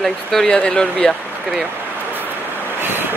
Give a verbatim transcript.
La historia de los viajes, creo.